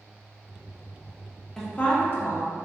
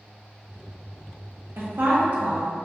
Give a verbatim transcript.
At five o'clock,